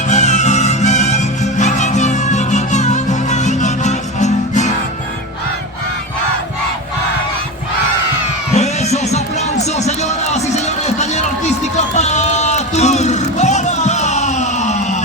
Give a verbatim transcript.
Esos aplausos, señoras y señores, taller artístico para Turbomba.